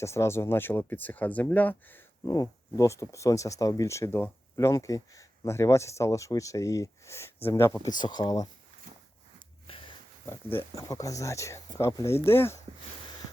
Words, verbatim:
Сразу почала підсихати земля, ну, доступ сонця став більший до пленки, нагріватися стало швидше і земля попідсохала. Так, де показати? Капля йде.